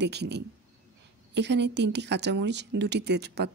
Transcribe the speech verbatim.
দেখে নিই। এখানে তিনটি কাঁচামরিচ, দুটি তেজপাতা,